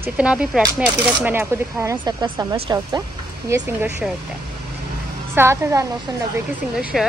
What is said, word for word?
जितना भी प्रोडक्ट में अभी तक मैंने आपको दिखाया ना सबका समर स्टफ है। ये सिंगल शर्ट है, सात हज़ार नौ सौ नब्बे की सिंगल शर्ट।